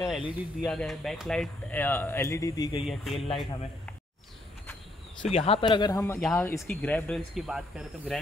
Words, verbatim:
LED दिया गया है, बैक लाइट एलईडी दी गई है, टेल लाइट हमें। सो so, यहाँ पर अगर हम यहाँ इसकी ग्रैब रेल्स की बात करें तो ग्रैब